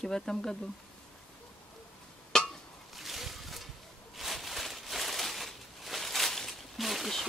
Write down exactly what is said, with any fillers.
в этом году. Вот еще